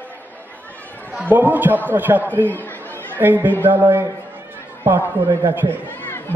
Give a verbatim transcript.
বহু ছাত্রছাত্রী এই বিদ্যালয়ে পাঠ করে গেছে।